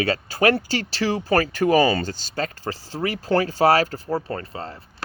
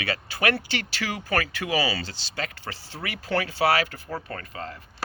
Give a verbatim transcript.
We got twenty-two point two ohms. It's spec'd for three point five to four point five.